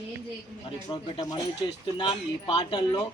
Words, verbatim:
మరి ప్రాఫెట్ మనవి చేస్తున్నాం, ఈ పాటల్లో